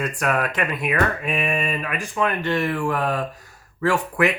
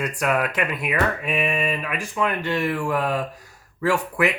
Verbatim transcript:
It's uh, Kevin here, and I just wanted to uh, real quick